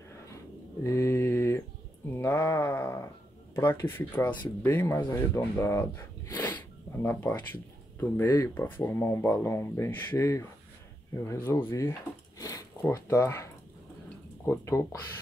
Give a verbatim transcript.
E na para que ficasse bem mais arredondado na parte do meio, para formar um balão bem cheio, eu resolvi cortar cotocos